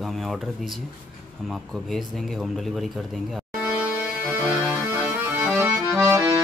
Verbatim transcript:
तो हमें ऑर्डर दीजिए, हम आपको भेज देंगे, होम डिलीवरी कर देंगे।